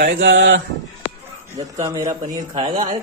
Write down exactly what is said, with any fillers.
खाएगा जब का मेरा पनीर खाएगा।